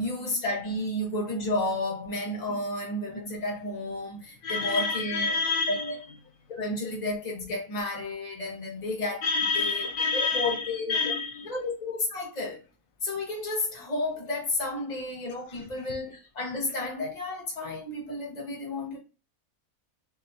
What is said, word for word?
You study, you go to job, men earn, women sit at home, they work in, but then eventually their kids get married and then they get they get divorced and you know the same cycle. So we can just hope that someday, you know, people will understand that yeah, it's fine, people live the way they want to.